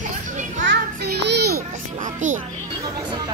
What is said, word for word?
Mati, mati.